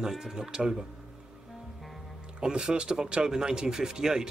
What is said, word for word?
ninth of October. On the first of October nineteen fifty-eight,